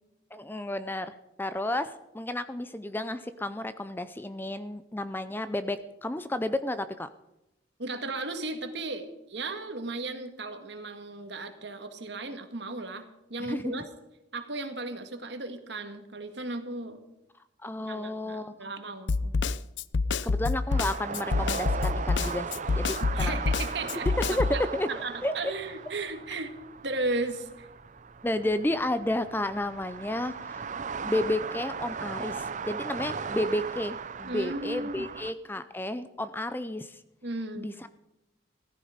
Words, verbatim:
Mm, bener. Terus mungkin aku bisa juga ngasih kamu rekomendasiin namanya bebek. Kamu suka bebek nggak tapi Kak? Nggak terlalu sih, tapi ya lumayan kalau memang nggak ada opsi lain, aku mau lah. Yang jelas, aku yang paling nggak suka itu ikan. Kalau ikan aku nggak nggak nggak Oh, nggak mau. kebetulan aku nggak akan merekomendasikan ikan juga sih. Jadi tenang. Terus, Nah, jadi ada Kak namanya B B K Om Aris. Jadi namanya B B K, B E B hmm, E K E Om Aris. Di hmm, sana